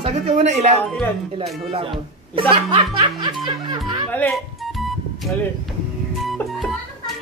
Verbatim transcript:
Sagot ka muna, ilan? Uh, ilan? Ilan? Hula mo. Isa. Mali. Mali.